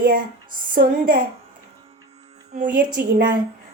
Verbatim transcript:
சொந்த முயற்சியினால்